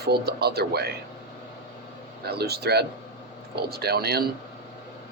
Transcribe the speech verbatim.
Fold the other way. That loose thread folds down in,